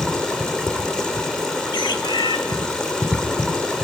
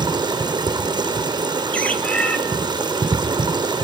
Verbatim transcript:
(no speech)